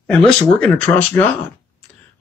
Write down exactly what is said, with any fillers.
And listen, we're going to trust God.